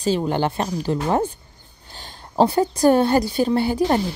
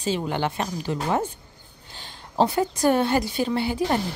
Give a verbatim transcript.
ولا لا فيرم دو لواز. En fait هاد الفيرمه هادي غادي